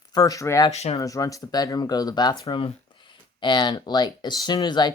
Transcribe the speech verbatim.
first reaction was run to the bedroom, go to the bathroom, and, like, as soon as I